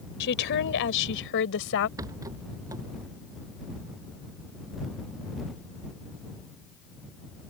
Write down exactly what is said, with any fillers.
She turned as she heard the sound.